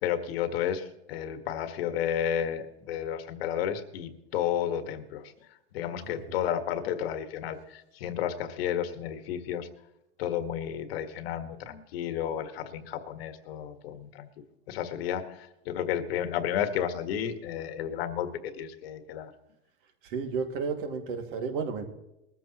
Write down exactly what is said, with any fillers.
pero Kioto es el palacio de, de los emperadores y todo templos. Digamos que toda la parte tradicional, sin rascacielos, sin edificios, todo muy tradicional, muy tranquilo, el jardín japonés, todo, todo muy tranquilo. Esa sería, yo creo que el prim- la primera vez que vas allí, eh, el gran golpe que tienes que, que dar. Sí, yo creo que me interesaría, bueno, me-